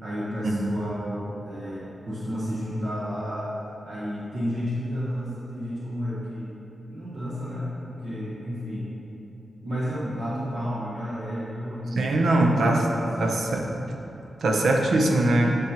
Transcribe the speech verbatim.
Aí o pessoal é, costuma se juntar lá. Aí tem gente que dança, tem gente como eu que não dança, né? Porque, enfim. Mas eu bato palma, me alegro. Eu, Sim, não, tá, tá, cer- tá certíssimo, né?